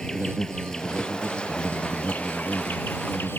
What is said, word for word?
(no speech)